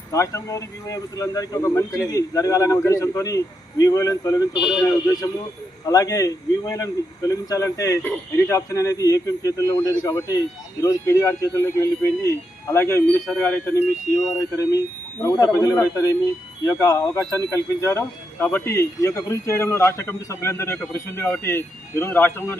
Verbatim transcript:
రాష్ట్రంలోని వివో మిత్రులందరికీ ఒక మంచిది జరగాలనే ఉద్దేశంతో వివోలను తొలగించకూడదనే ఉద్దేశము. అలాగే వివోలను తొలగించాలంటే ఎడిట్ ఆప్షన్ అనేది ఏపీఎం చేతుల్లో ఉండేది కాబట్టి ఈరోజు పీడీఆర్ చేతుల్లోకి వెళ్ళిపోయింది. అలాగే మినిస్టర్ గారు అయితేనేమి, సీఓ గారు అయితేనేమి, ప్రభుత్వ ప్రజలు అయితేనేమి ఈ యొక్క అవకాశాన్ని కల్పించారు. కాబట్టి ఈ యొక్క కృషి చేయడంలో రాష్ట్ర కమిటీ సభ్యులందరి యొక్క కృషి ఉంది. కాబట్టి ఈరోజు రాష్ట్రంలో